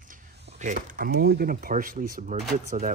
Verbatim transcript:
Okay, I'm only gonna partially submerge it so that